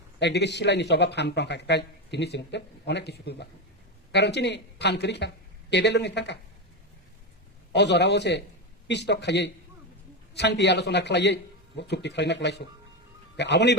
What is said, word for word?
একদিকে সেলাই নি সবা ফান পাঙ্কা কাই তিনি সিং অনেক কিছু কইবা কারণ তিনি ফান করি খা কেবেল নি থাকা অজরা হচ্ছে পিস্তক খাইয়ে শান্তি আলোচনা খাইয়ে চুক্তি খাইনা খাইছো আবনি